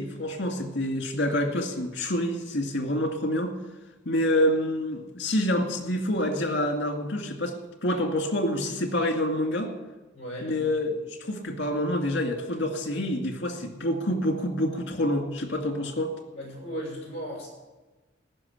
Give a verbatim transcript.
Et franchement, c'était, je suis d'accord avec toi, c'est une tuerie, c'est c'est vraiment trop bien. Mais euh, si j'ai un petit défaut à dire à Naruto, je sais pas, toi t'en penses quoi, ou si c'est pareil dans le manga, mais Ouais. euh, je trouve que par moment déjà il y a trop d'hors-série et des fois c'est beaucoup, beaucoup, beaucoup trop long. Je sais pas, t'en penses quoi? Bah, du coup, ouais, justement,